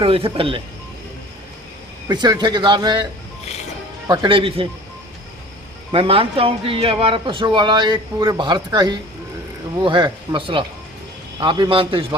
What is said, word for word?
से पहले पिछले ठेकेदार ने पकड़े भी थे। मैं मानता हूं कि ये आवारा पशु वाला एक पूरे भारत का ही वो है मसला, आप भी मानते हैं इस बात।